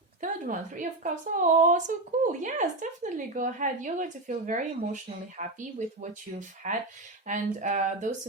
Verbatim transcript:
Third one, Three of Cups. Oh, so cool. Yes, definitely go ahead. You're going to feel very emotionally happy with what you've had, and uh, those